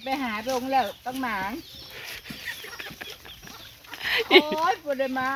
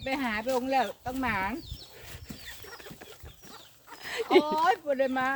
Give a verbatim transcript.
ไปหาลงแล้วต้องหมางโอ้ยปวดเลยมา